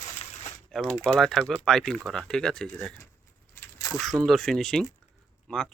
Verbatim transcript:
এবং গলায় থাকবে পাইপিং করা, ঠিক আছে? যে দেখেন খুব সুন্দর ফিনিশিং, মাত্র